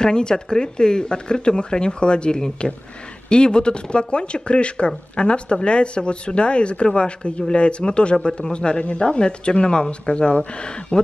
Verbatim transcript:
хранить открытый, открытую мы храним в холодильнике. И вот этот флакончик, крышка, она вставляется вот сюда и закрывашкой является. Мы тоже об этом узнали недавно, это Тёмина мама сказала. Вот